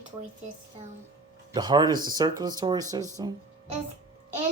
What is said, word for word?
toy system. The heart is the circular toy system? It's